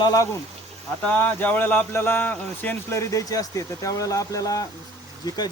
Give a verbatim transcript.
लागून आता ज्या वेळेला आपल्याला शेण स्लरी द्यायची असते तर त्यावेळेला आपल्याला जी काही